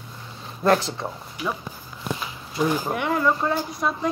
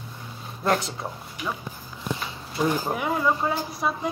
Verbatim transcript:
Mexico. Nope. Where are you from? Yeah, look like something.